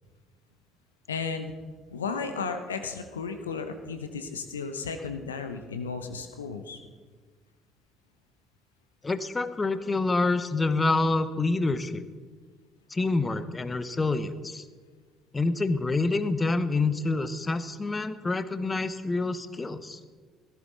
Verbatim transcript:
And why are extracurricular activities still secondary in most schools? Extracurriculars develop leadership, teamwork, and resilience. Integrating them into assessment recognize real skills.